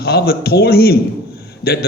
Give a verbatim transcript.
Harvard told him that